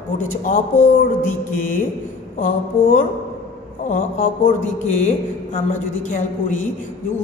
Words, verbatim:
ঘটেছে। অপর দিকে অপর অপর দিকে আমরা যদি খেয়াল করি যে